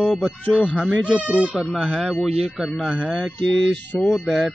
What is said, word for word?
तो बच्चों हमें जो प्रूव करना है वो ये करना है कि सो दैट